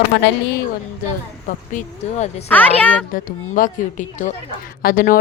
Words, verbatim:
ಮನೇಲಿ ಒಂದು ಪಪ್ಪಿ ಇತ್ತು, ಅದ್ರ ಹೆಸರು ಆರ್ಯ ಅಂತ, ತುಂಬ ಕ್ಯೂಟ್ ಇತ್ತು. ಅದು ನೋಡಿ